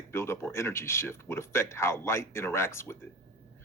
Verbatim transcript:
buildup or energy shift would affect how light interacts with it.